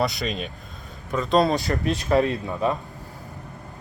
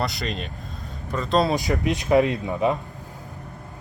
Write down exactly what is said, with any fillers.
машині. При тому, що пічка рідна, да?